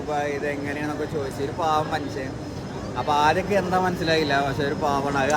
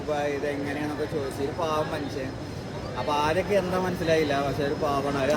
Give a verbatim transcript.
അപ്പോൾ ഇതെങ്ങനെയാണെന്നൊക്കെ ചോദിച്ചു. ഒരു പാവം മനുഷ്യൻ. അപ്പോൾ ആരൊക്കെ എന്താ മനസ്സിലായില്ല, പക്ഷെ ഒരു പാവമാണ്.